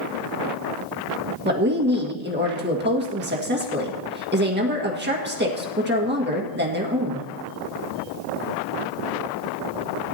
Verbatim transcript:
What we need in order to oppose them successfully is a number of sharp sticks which are longer than their own.